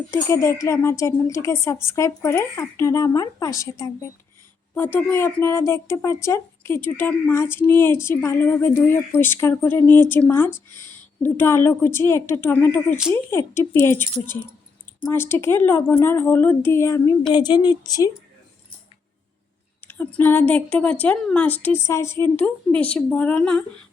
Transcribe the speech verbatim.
থেকে দেখলে আমার চ্যানেলটিকে সাবস্ক্রাইব করে আপনারা আমার পাশে থাকবেন। প্রথমেই আপনারা দেখতে পাচ্ছেন কিছুটা মাছ নিয়েছি, ভালোভাবে ধুয়ে পরিষ্কার করে নিয়েছি মাছ। দুটো আলু কুচি, একটা টমেটো কুচি, একটি পেঁয়াজ কুচি। মাছটিকে লবণ আর হলুদ দিয়ে আমি ভেজে নিচ্ছি। আপনারা দেখতে পাচ্ছেন মাছটির সাইজ কিন্তু বেশি বড় না,